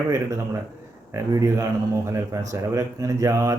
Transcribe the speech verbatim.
പേരുണ്ട് നമ്മുടെ വീഡിയോ കാണുന്ന മോഹൻലാൽ ഫാൻസുകാർ. അവരൊക്കെ ഇങ്ങനെ ജാതി